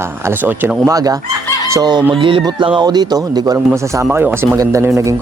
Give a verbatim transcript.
alas otso ng umaga. So maglilibot lang ako dito. Hindi ko alam kung masasama kayo kasi maganda na yung naging